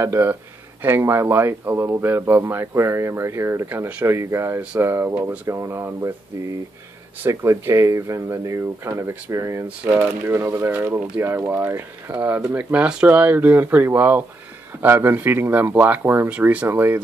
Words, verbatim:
I had to hang my light a little bit above my aquarium right here to kind of show you guys uh, what was going on with the cichlid cave and the new kind of experience uh, I'm doing over there, a little D I Y. Uh, the McMaster Eye are doing pretty well. I've been feeding them blackworms recently.